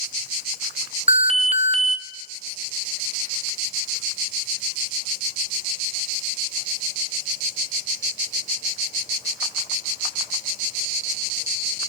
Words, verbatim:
(no speech)